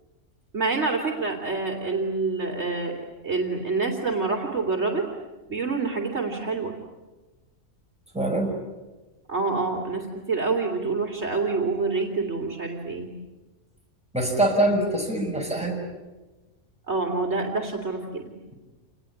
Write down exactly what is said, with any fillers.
مع ان على فكرة آه ال آه ال الناس لما راحت وجربت بيقولوا ان حاجتها مش حلوة. فعلا. اه اه ناس كتير قوي بتقول وحشة قوي واوفر ريتد ومش عارف ايه. بس تعرف تعمل التسويق لنفسها. اه ما هو ده ده الشطارة في كده.